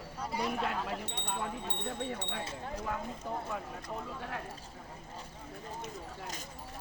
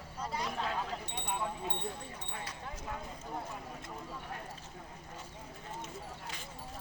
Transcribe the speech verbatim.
มึงยันมันตอนที่ผมจะไม่ยอมให้วางมิดตัวก่อนโดนลูกได้